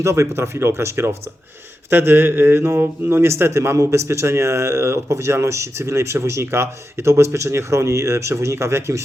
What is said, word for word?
potrafili okraść kierowcę. Wtedy, no, no niestety, mamy ubezpieczenie odpowiedzialności cywilnej przewoźnika i to ubezpieczenie chroni przewoźnika w jakimś